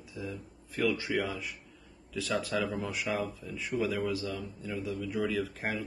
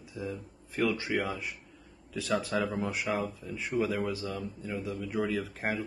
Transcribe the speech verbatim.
the field triage just outside of our Moshav in Shuva, there was um, you know the majority of casualties